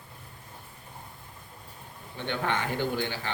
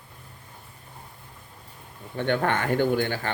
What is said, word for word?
ก็จะผ่าให้ดูเลยนะครับ